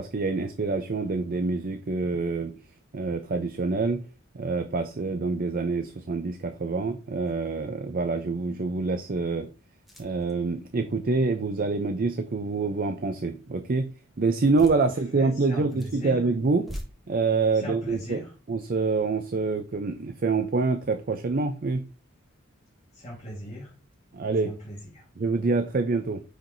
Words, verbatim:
Parce qu'il y a une inspiration donc, des musiques euh, euh, traditionnelles euh, passées donc, des années soixante-dix quatre-vingts. Euh, voilà, je vous, je vous laisse euh, euh, écouter et vous allez me dire ce que vous, vous en pensez. Ok? Ben, sinon, voilà, c'était un plaisir de discuter avec vous. Euh, C'est un donc, plaisir. On se, on se fait un point très prochainement. Oui. C'est un plaisir. Allez, C'est un plaisir. Je vous dis à très bientôt.